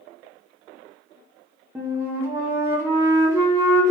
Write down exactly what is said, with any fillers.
(no speech)